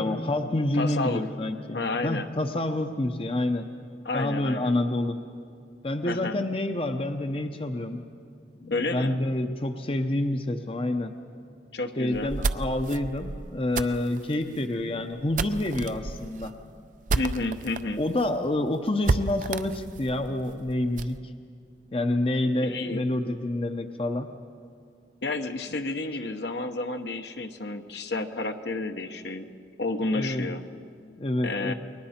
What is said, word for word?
halk müziği tasavvuf. Sanki. Ha, aynen. Heh, tasavvuf müziği aynen. aynen Daha böyle aynen. Anadolu. Bende zaten ney var. Ben de ney çalıyorum. Öyle ben mi? de çok sevdiğim bir ses o aynen. Çok Şeyden güzel. aldıydım. Ee, keyif veriyor yani. Huzur veriyor aslında. O da otuz yaşından sonra çıktı ya o ney müzik. Yani neyle ney? melodi dinlemek falan. Yani işte dediğin gibi zaman zaman değişiyor, insanın kişisel karakteri de değişiyor. Olgunlaşıyor. Evet. evet, ee, evet.